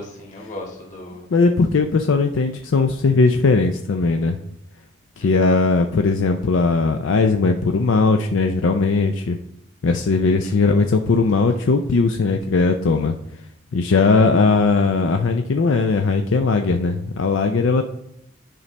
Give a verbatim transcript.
Assim, eu gosto do... Mas é porque o pessoal não entende que são cervejas diferentes também, né? Que a, por exemplo, a Eisenbahn é puro malte, né? Geralmente. Essas cervejas assim, geralmente são puro malte ou pilsen, né? Que a galera toma. E já a, a Heineken não é, né? A Heineken é Lager, né? A Lager, ela